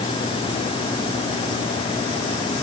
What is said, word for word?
(no speech)